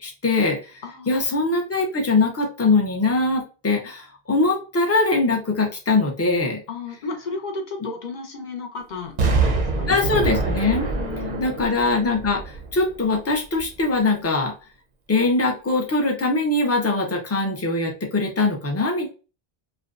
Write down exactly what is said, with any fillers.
して、いや、ああ。そんなタイプじゃなかったのになって思ったら連絡が来たので。ああ、ま、それほどちょっとおとなしめの方だったんですかあ、ね？そうですね。うーだかん。ら、なんか、ちょっと私としてはなんか、連絡を取るためにわざわざ幹事をやってくれたのかなみ